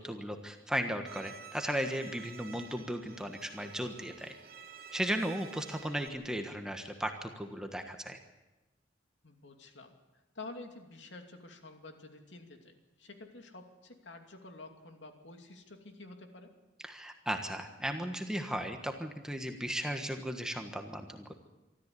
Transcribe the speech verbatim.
তথ্যগুলো find out করে। তাছাড়া এই যে বিভিন্ন মন্তব্যও কিন্তু অনেক সময় জোর দিয়ে দেয়। সেজন্য উপস্থাপনায় কিন্তু এই ধরনের আসলে পার্থক্যগুলো দেখা যায়। বুঝলাম। তাহলে এই যে বিশ্বাসযোগ্য সংবাদ যদি চিনতে চাই, সেক্ষেত্রে সবচেয়ে কার্যকর লক্ষণ বা বৈশিষ্ট্য কি, কি হতে পারে? আচ্ছা, এমন যদি হয় তখন কিন্তু এই যে বিশ্বাসযোগ্য যে সংবাদ মাধ্যমগুলো